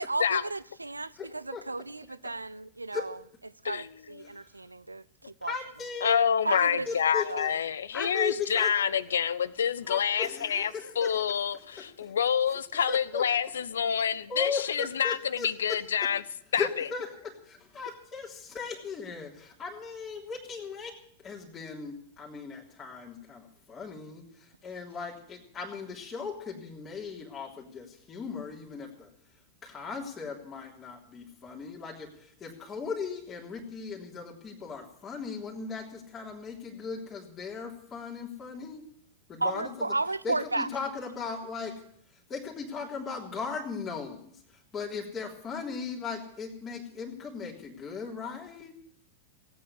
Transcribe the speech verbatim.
I'll down. give it a chance because of Cody, but then, you know, it's finding me entertaining to keep watching. Oh my God. Here's John again with this glass half full, rose-colored glasses on. This shit is not going to be good, John. Stop it. I'm just saying. I mean, Ricky Lake has been, I mean, at times kind of funny. And like, it, I mean, the show could be made off of just humor, even if the concept might not be funny. Like if, if Cody and Ricky and these other people are funny, wouldn't that just kind of make it good because they're fun and funny? Regardless oh, of the, they could be talking about like, they could be talking about garden gnomes. But if they're funny, like it make it could make it good, right?